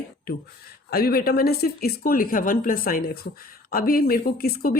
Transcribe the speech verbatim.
To. अभी बेटा मैंने सिर्फ इसको लिखा वन प्लस साइन एक्स को, अभी मेरे को किसको भी